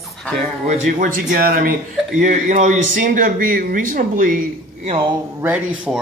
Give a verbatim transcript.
Okay, what'd you, what'd you get? I mean, you, you know, you seem to be reasonably, you know, ready for